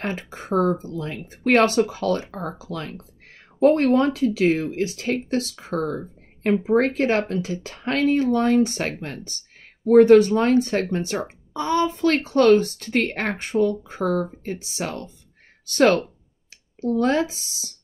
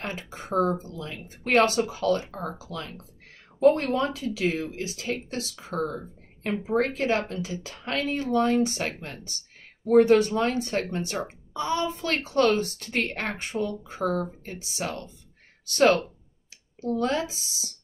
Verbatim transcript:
at curve length. We also call it arc length. What we want to do is take this curve and break it up into tiny line segments where those line segments are awfully close to the actual curve itself. So let's